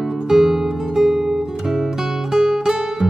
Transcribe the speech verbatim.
(no speech)